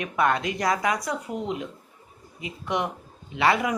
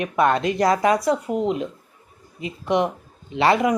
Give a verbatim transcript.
पारिजाताचं फूल इतकं लाल रंग